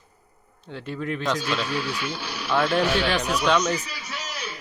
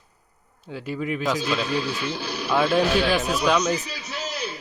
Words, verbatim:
DVD VCD দিয়ে দিছি আর এটা এমপি ফোর সিস্টেম